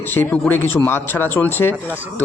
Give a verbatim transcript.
সেই পুকুরে কিছু মাছ ছাড়া চলছে। তো